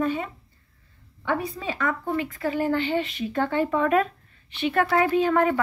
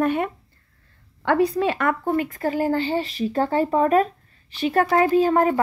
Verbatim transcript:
है। अब इसमें आपको मिक्स कर लेना है शिकाकाई पाउडर। शिकाकाई भी हमारे